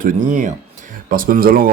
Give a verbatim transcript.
tenir, parce que nous allons